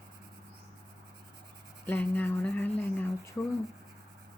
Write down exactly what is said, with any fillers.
แรงเงานะคะแรงเงาช่วง